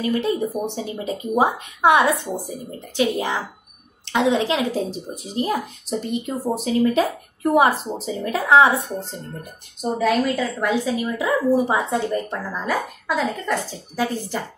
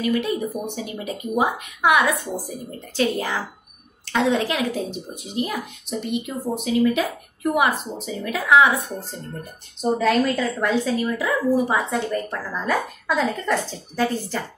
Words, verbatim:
Centimetre, இது four centimetre QR, RS four centimetre. சரியா, அது வரைக்கும் எனக்கு தெரிஞ்சு போச்சு. சரியா, so பிக்யூ four centimetre, QR four centimetre, RS four centimetre. So diameter twelve centimetre மூணு பார்ட்ஸாக டிவைட் பண்ணனால அது எனக்கு கிடச்சிருக்கு. That is done.